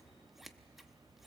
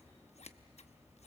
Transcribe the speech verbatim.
(no speech)